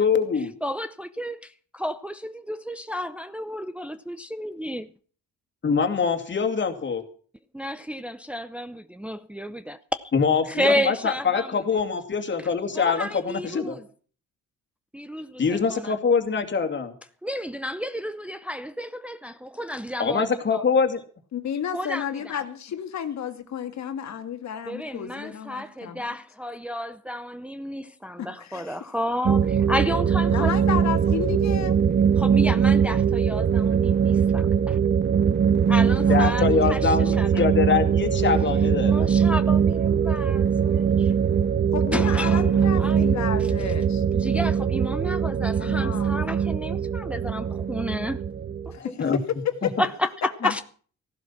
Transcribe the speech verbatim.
بود. بابا تو که کاپو شدی دو تا شهروند آوردی بالا، تو چی میگی؟ من مافیا بودم. خب نه خیرم شهروند بودی. مافیا بودم. مافیا فقط کاپو و مافیا شدم. تا حالا با شهروند کاپو نشدم. دیروز بود. دیروز مثلا کاپو بازی نکردم. نمیدونم یا دیروز بود یا پیروز. تو پس نکن. خودم دیدم. آقا مثلا کاپو بازی مینا سناریو بعد چی می‌خواید بازی کنید که من به امیر برام ببین من ساعت ده تا یازده و نیم نیستم به خدا. خب اگه اون تایم خواهید بعد از این دیگه خب میگم من ده تا یازده و نیم نیستم. الان ساعت هشت شب. یاد ردیه شبانه داره. ما شبا میریم ورزش. خب الان رفتیم ورزش. جیگر خب ایمان نوازه از همسرمو که نمیتونم بذارم خونه.